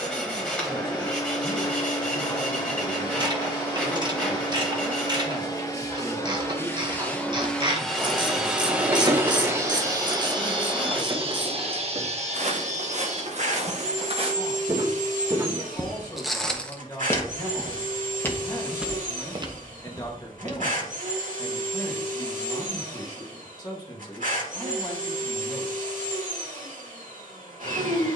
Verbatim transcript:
Substances, I would like you to notice